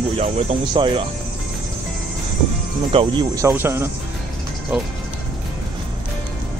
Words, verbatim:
會有嘅東西啦。咁啊，舊衣回收箱啦，好。